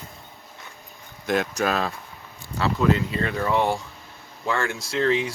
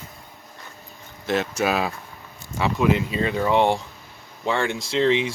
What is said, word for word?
that uh, I'll put in here. They're all wired in series.